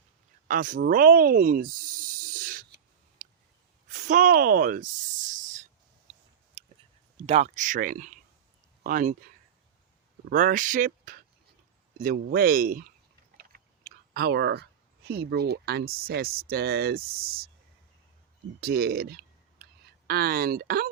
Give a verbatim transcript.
of Rome's false doctrine on worship the way our Hebrew ancestors did. And I'm